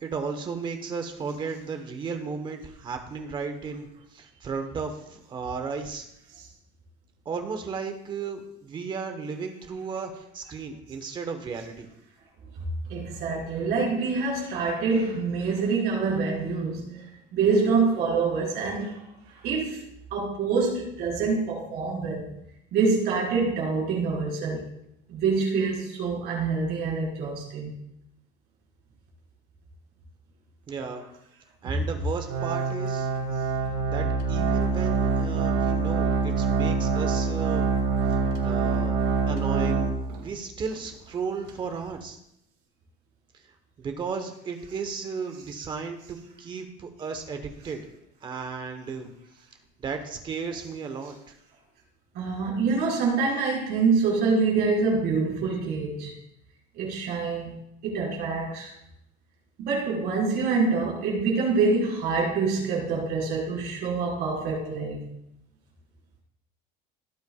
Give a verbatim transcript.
It also makes us forget the real moment happening right in front of our eyes, almost like uh, we are living through a screen instead of reality. Exactly. Like we have started measuring our values based on followers, and if a post doesn't perform well, we started doubting ourselves, which feels so unhealthy and exhausting. Yeah, and the worst part is that even when uh, we know it makes us uh, uh, annoying, we still scroll for hours because it is uh, designed to keep us addicted, and uh, that scares me a lot. Uh, you know, sometimes I think social media is a beautiful cage. It shines, it attracts, but once you enter, it becomes very hard to escape the pressure to show a perfect life.